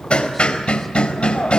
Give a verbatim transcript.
(no speech)